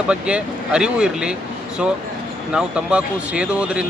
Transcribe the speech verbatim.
ಬಗ್ಗೆ ಅರಿವು ಇರಲಿ. ಸೊ ನಾವು ತಂಬಾಕು ಸೇದುವುದರಿಂದ